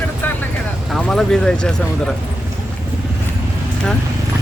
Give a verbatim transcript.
आम्हाला भिजायचं आहे समुद्रात.